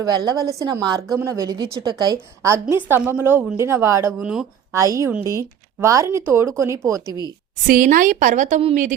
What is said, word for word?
వెళ్ళవలసిన మార్గమున వెలిగించుటకై అగ్ని స్తంభములో ఉండిన వాడవును అయి ఉండి వారిని తోడుకొని పోతివి. సీనాయి పర్వతము మీది